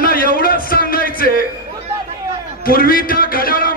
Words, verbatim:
एवढंच सांगायचे, पूर्वी त्या घड्याळा